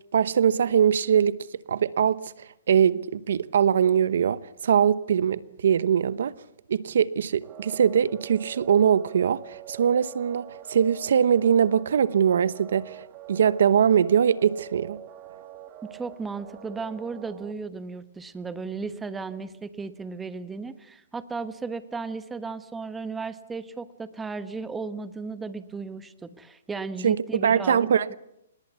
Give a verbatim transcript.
Başta mesela hemşirelik bir alt e, bir alan yürüyor. Sağlık birimi diyelim ya da. İki, işte lisede iki üç yıl onu okuyor. Sonrasında sevip sevmediğine bakarak üniversitede ya devam ediyor ya etmiyor. Bu çok mantıklı. Ben bu arada duyuyordum yurt dışında böyle liseden meslek eğitimi verildiğini. Hatta bu sebepten liseden sonra üniversiteye çok da tercih olmadığını da bir duymuştum. Yani Çünkü ciddi çok bir erken rağbet. para